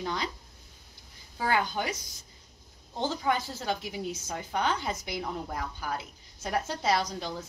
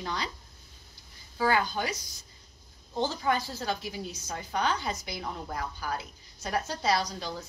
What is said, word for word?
night. For our hosts, all the prices that I've given you so far has been on a wow party. So that's one thousand dollars